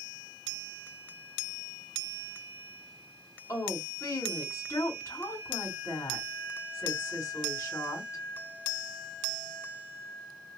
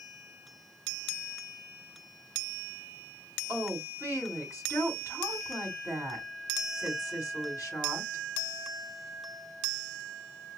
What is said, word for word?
"Oh, Felix, don't talk like that," said Cicely, shocked.